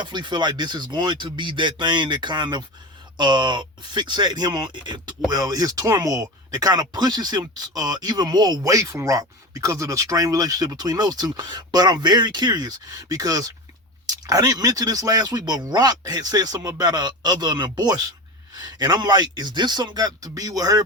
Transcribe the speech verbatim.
definitely feel like this is going to be that thing that kind of uh, fixate him on, well, his turmoil, that kind of pushes him uh, even more away from Rock because of the strained relationship between those two. But I'm very curious because I didn't mention this last week, but Rock had said something about a, other an abortion. And I'm like, is this something got to be with her